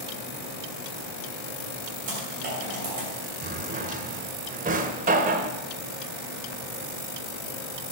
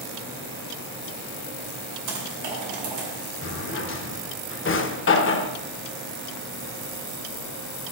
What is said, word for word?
(no speech)